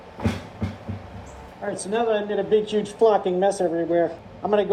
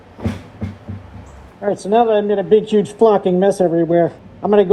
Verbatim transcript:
All right, so now that I made a big, huge flocking mess everywhere, I'm going to go